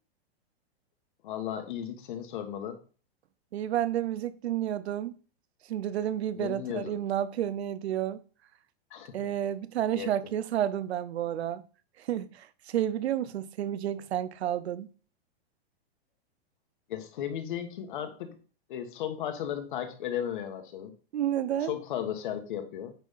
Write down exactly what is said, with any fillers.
Valla iyilik seni sormalı. İyi ben de müzik dinliyordum. Şimdi dedim bir Ne Berat'ı arayayım dinliyordun? ne yapıyor ne ediyor. Ee, bir tane İyi şarkıya ettin. sardım ben bu ara. Şey biliyor musun? Sevecek sen kaldın. Ya Sammy Cenk'in artık e, son parçalarını takip edememeye başladım. Neden? Çok fazla şarkı yapıyor.